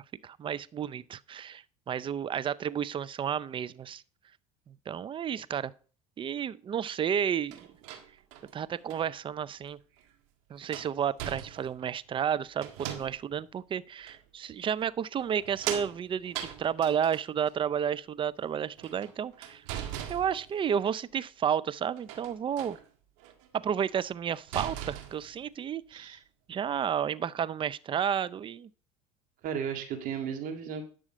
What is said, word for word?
ficar mais bonito. Mas o, as atribuições são as mesmas. Então é isso, cara. E não sei. Eu tava até conversando assim. Não sei se eu vou atrás de fazer um mestrado, sabe? Continuar estudando, porque já me acostumei com essa vida de tipo, trabalhar, estudar, trabalhar, estudar, trabalhar, estudar. Então eu acho que eu vou sentir falta, sabe? Então eu vou aproveitar essa minha falta que eu sinto e já embarcar no mestrado e... Cara, eu acho que eu tenho a mesma visão